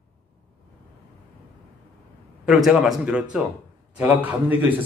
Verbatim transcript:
여러분 제가 말씀드렸죠? 제가 감리교에 있었을